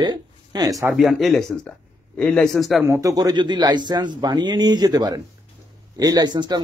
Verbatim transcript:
হ্যাঁ সার্বিয়ান এই লাইসেন্সটা এই লাইসেন্সটার মতো করে যদি লাইসেন্স বানিয়ে নিয়ে যেতে পারেন এই লাইসেন্সটার